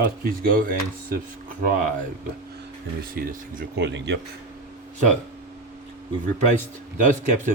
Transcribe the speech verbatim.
Please go and subscribe. Let me see, this thing's recording. Yep. So we've replaced those caps